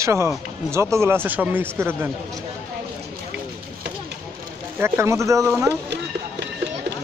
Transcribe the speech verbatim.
সহ যতগুলো আছে সব মিক্স করে দেন। একটার মধ্যে দেওয়া যাবে না?